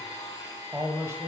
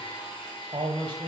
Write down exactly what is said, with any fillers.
almost